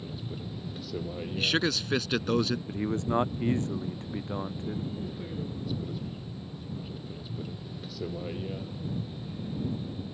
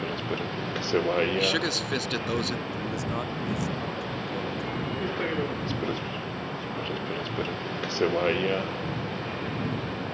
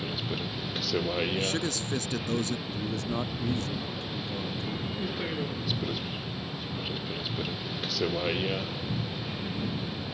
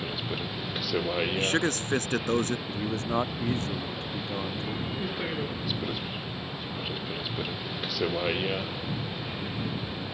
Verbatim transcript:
Você vai. He shook his fist at those. He was not easy to be going to. Espera, espera, espera, espera. Você vai.